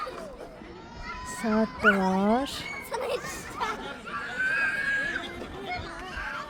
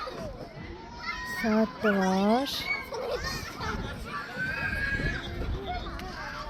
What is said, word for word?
Saat de var.